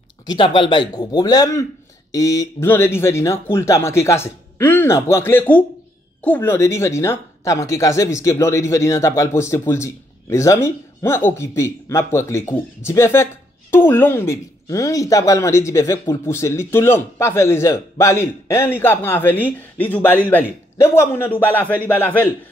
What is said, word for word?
qui t'a pral bay gros problème et Blondé dit Ferdinand cool t'a manqué cassé. Hum nan prend clé coup coup Blondé dit Ferdinand t'a manqué cassé puisque Blondé dit Ferdinand t'a pral poster pour le dire. Mes amis, moi occupé, m'a prend clé coup. Dit perfect tout long baby. Hum il t'a pral demandé dit perfect pour le pousser li tout long, pas faire réserve. Balil, hein li ka prend affaire li, li dou balil balil. De fois moun nan dou bal affaire li bal affaire.